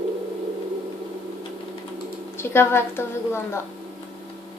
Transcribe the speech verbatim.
Ciekawe jak to wygląda.